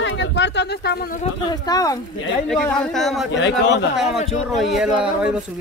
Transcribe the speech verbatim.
En el cuarto donde estábamos nosotros estaban. Y ahí, y ahí, estábamos, y ahí estábamos churros y él lo agarró y lo subió.